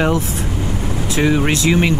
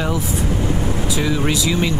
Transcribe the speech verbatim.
to resuming